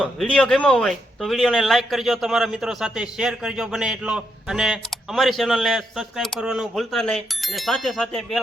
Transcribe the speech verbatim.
video ગમ્યો હોય તો વિડીયોને લાઈક કરજો, તમારા મિત્રો સાથે શેર કરજો બને એટલો, અને અમારી ચેનલને સબસ્ક્રાઈબ કરવાનું ભૂલતા નહીં, અને સાથે સાથે